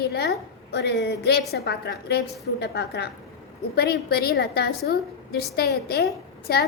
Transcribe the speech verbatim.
கீழே ஒரு கிரேப்ஸை பார்க்குறான், கிரேப்ஸ் ஃப்ரூட்டை பார்க்குறான். உபரி உபரி லதாசு திருஷ்டயத்தே ச